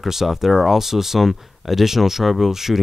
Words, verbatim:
Microsoft. There are also some additional troubleshooting